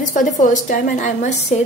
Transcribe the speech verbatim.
this for the first time, and I must say